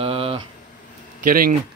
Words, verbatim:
Uh, getting